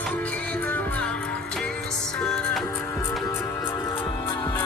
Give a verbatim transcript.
(no speech)